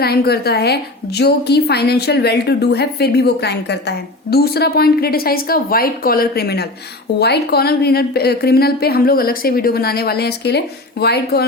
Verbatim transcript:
Crime करता है जो कि फाइनेंशियल वेल टू डू है फिर भी वो क्राइम करता है। दूसरा पॉइंट क्रिटिसाइज का, white collar criminal. White collar criminal पे हम लोग अलग से वीडियो बनाने वाले हैं इसके लिए। व्हाइट